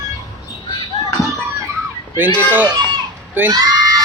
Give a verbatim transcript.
twenty-two, twenty,